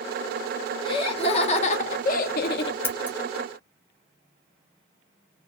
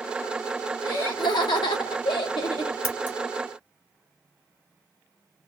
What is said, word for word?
(no speech)